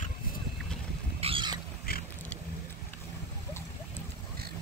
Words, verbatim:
(no speech)